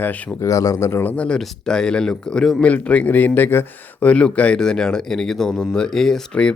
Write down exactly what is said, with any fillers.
കാഷ്മുക്ക് കലർന്നിട്ടുള്ള നല്ലൊരു സ്റ്റൈലൻ ലുക്ക്, ഒരു മിലിറ്ററി ഗ്രീൻ്റെയൊക്കെ ഒരു ലുക്കായിട്ട് തന്നെയാണ് എനിക്ക് തോന്നുന്നത്. ഈ സ്ട്രീറ്റ്